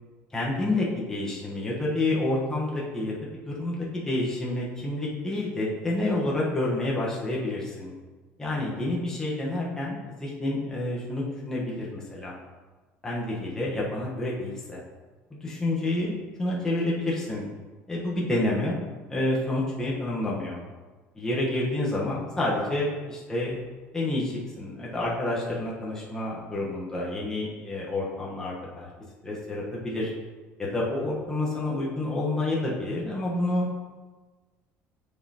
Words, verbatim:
Kendindeki değişimi ya da bir ortamdaki ya da bir durumdaki değişimi kimlik değil de deney olarak görmeye başlayabilirsin. Yani yeni bir şey denerken zihnin, eee, şunu düşünebilir mesela, "Fen diliyle yapana göre değilse." Bu düşünceyi şuna çevirebilirsin: "E, bu bir deneme, eee, sonuç beni tanımlamıyor." Bir yere girdiğin zaman sadece, işte, deneyeceksin ya da arkadaşlarınla tanışma durumunda yeni, eee, ortamlarda belki stres yaratabilir ya da o ortamın sana uygun olmayabilir ama bunu